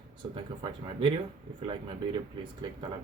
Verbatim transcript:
So thank you for watching my video. If you like my video, please click the like